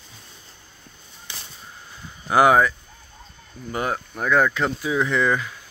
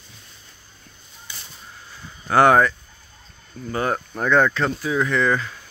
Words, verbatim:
Alright, but I gotta come through here